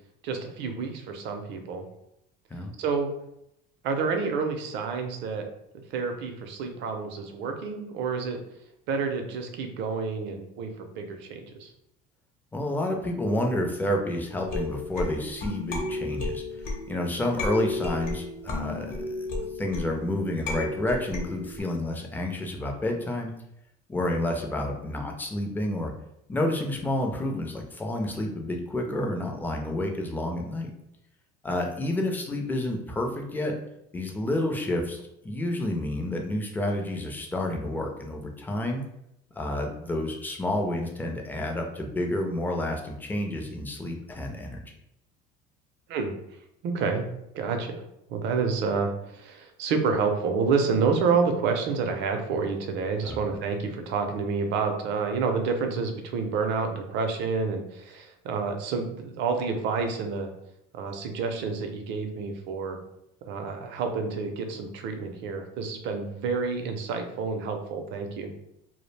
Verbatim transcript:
just a few weeks for some people. Yeah. So, are there any early signs that therapy for sleep problems is working, or is it better to just keep going and wait for bigger changes? Well, a lot of people wonder if therapy is helping before they see big changes. You know, some early signs uh, things are moving in the right direction include feeling less anxious about bedtime, worrying less about not sleeping, or noticing small improvements like falling asleep a bit quicker or not lying awake as long at night. Uh, even if sleep isn't perfect yet, these little shifts usually mean that new strategies are starting to work, and over time, uh, those small wins tend to add up to bigger, more lasting changes in sleep and energy. Hmm. Okay, gotcha. Well, that is uh, super helpful. Well, listen, those are all the questions that I had for you today. I just want to thank you for talking to me about, uh, you know, the differences between burnout and depression, and uh, some all the advice and the uh, suggestions that you gave me for uh, helping to get some treatment here. This has been very insightful and helpful. Thank you.